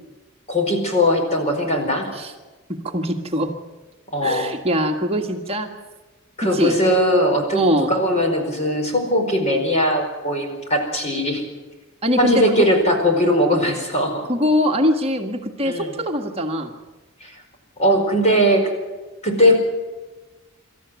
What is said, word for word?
고기 투어 했던 거 생각나? 고기 투어. 어, 야, 그거 진짜, 그 그치? 무슨, 어떻게, 누가 어. 보면은 무슨 소고기 매니아 모임 같이 아니, 근데 삼시세끼를 그거, 다 고기로 먹으면서. 그거 아니지. 우리 그때 속초도 음. 갔었잖아. 어, 근데 그- 그때